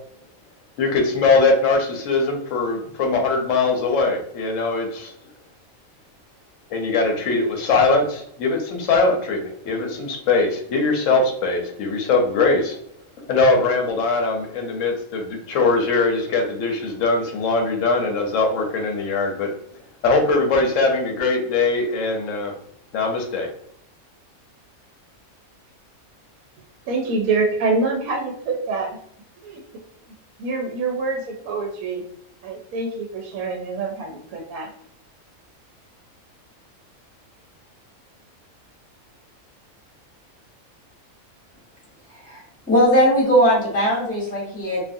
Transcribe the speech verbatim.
you could smell that narcissism for from a hundred miles away. You know, it's, and you got to treat it with silence. Give it some silent treatment. Give it some space. Give yourself space. Give yourself grace. I know I've rambled on. I'm in the midst of chores here. I just got the dishes done, some laundry done, and I was out working in the yard. But I hope everybody's having a great day, and uh, namaste. Thank you, Dirk. I love how you put that. Your, your words of poetry. I thank you for sharing. I love how you put that. Well, then we go on to boundaries, like he had